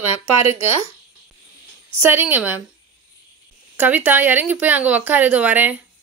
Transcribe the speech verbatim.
Ma'am பாருங்க. சரிங்க ma'am. Kavitha இறங்கி போய் அங்கே உக்காரு, இதோ வரேன்.